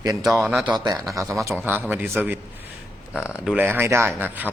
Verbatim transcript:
เปลี่ยนจอหน้าจอแตกนะครับสามารถส่งทาง Thailand Service ดูแลให้ได้นะครับ